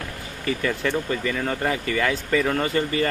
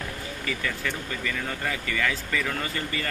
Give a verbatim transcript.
Y tercero, pues vienen otras actividades, pero no se olvida